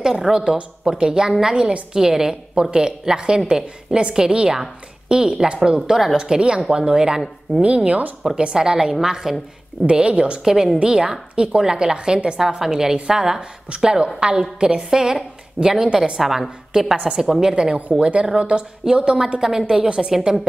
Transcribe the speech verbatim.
rotos porque ya nadie les quiere, porque la gente les quería y las productoras los querían cuando eran niños, porque esa era la imagen de ellos que vendía y con la que la gente estaba familiarizada. Pues claro, al crecer ya no interesaban. ¿Qué pasa? Se convierten en juguetes rotos y automáticamente ellos se sienten